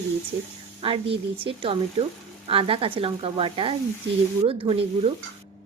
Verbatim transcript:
দিয়েছে। আর দিয়ে দিয়েছে টমেটো, আদা, কাঁচা লঙ্কা বাটা, জিরে গুঁড়ো, ধনে গুঁড়ো,